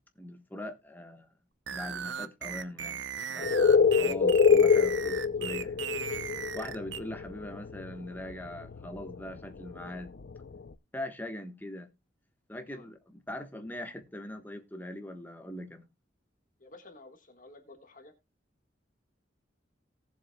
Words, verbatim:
عند الفراق آه بعد ما فات اوانه يعني خلاص كل حاجه يعني. واحده بتقول لحبيبها مثلا نراجع خلاص بقى فات الميعاد، فيها شجن كده. فاكر انت عارف اغنيه حته منها طيب تقولها لي ولا اقول لك انا؟ يا باشا انا بص انا هقول لك برضو حاجه.